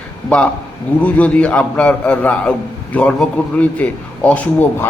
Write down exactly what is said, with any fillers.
বা গুরু যদি আপনার জন্মকুণ্ডলিতে অশুভ